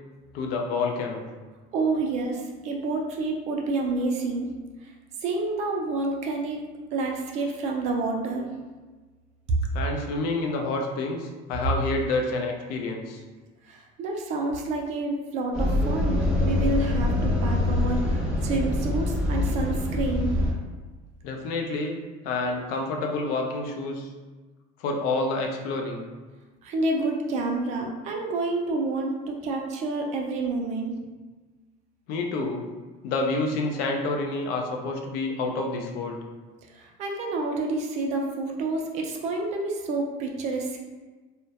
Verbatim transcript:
to the volcano. Oh, yes, a boat trip would be amazing. Seeing the volcanic landscape from the water. And swimming in the hot springs, I have heard that's an experience. That sounds like a lot of fun. We will have to pack our swimsuits and sunscreen. Definitely, and comfortable walking shoes for all the exploring. And a good camera. I'm going to want to capture every moment. Me too. The views in Santorini are supposed to be out of this world. I can already see the photos. It's going to be so picturesque.